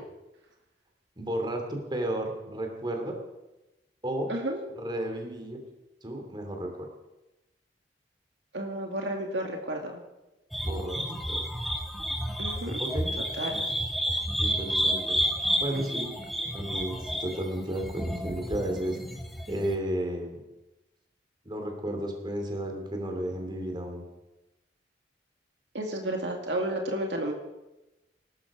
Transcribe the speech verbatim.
Borrar tu peor recuerdo o Ujú. revivir tu mejor recuerdo. Mm, borrar mi peor recuerdo. Borrar tu peor. Ok, Ujú, total. interesante. Bueno, sí, también estoy totalmente de acuerdo. Siento que a veces eh, los recuerdos pueden ser algo que no lo dejen vivir a uno. Eso es verdad, a uno lo atormentan